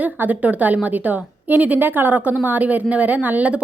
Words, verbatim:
അതിട്ട് കൊടുത്താലും മതി കേട്ടോ. ഇനി ഇതിൻ്റെ കളറൊക്കെ ഒന്ന് മാറി വരുന്നവരെ നല്ലത്